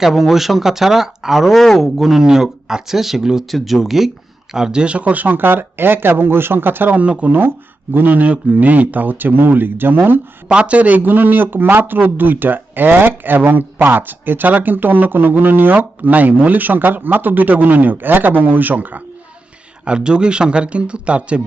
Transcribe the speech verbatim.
এবং ওই সংখ্যা ছাড়া আরও গুণন নিয়োগ আছে, সেগুলো হচ্ছে যৌগিক। আর যে সকল সংখ্যার এক এবং ওই সংখ্যা ছাড়া অন্য কোনো গুণন নিয়োগ নেই তা হচ্ছে মৌলিক। যেমন পাঁচের এই গুণন নিয়োগ মাত্র দুইটা, এক এবং পাঁচ, এছাড়া কিন্তু অন্য কোনো গুণন নিয়োগ নাই। মৌলিক সংখ্যার মাত্র দুইটা গুণন নিয়োগ, এক এবং ওই সংখ্যা। আর যৌগিক সংখ্যার কিন্তু তার চেয়ে